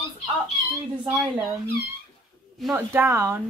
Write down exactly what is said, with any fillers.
Up through the xylem, not down.